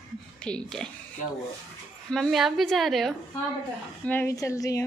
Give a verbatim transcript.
ठीक है। क्या हुआ? मम्मी आप भी जा रहे हो? हाँ बेटा। मैं भी चल रही हूँ।